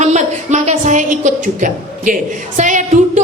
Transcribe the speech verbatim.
Muhammad, maka saya ikut juga. Oke, saya duduk